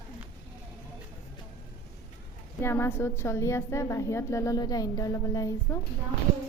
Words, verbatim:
আমাৰ শ্বুট চলি আছে, বাহিৰত লৈ ল'লোঁ, এতিয়া ইনডোৰ ল'বলৈ আহিছোঁ।